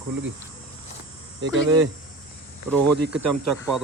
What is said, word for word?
ਖੁੱਲ ਗਈ। ਇਹ ਕਹਿੰਦੇ ਰੋਜ਼ ਇੱਕ ਚਮਚਾ ਪਾ